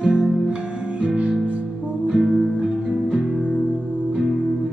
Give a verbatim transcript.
(no speech)